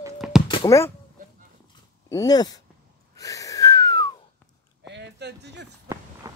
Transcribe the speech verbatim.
Combien? neuf.